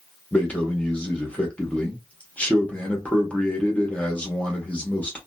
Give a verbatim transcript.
Beethoven used it effectively. Chopin appropriated it as one of his most